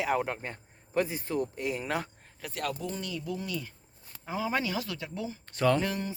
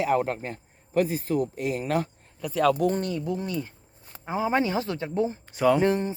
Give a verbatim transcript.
เอาดอกเนี่ยเพิ่นสิสูบเองเนาะก็สิเอาบุ้งนี่บุ้งนี่เอามาบ้านนี่เขาสูบจากบุ้งสองหนึ่ง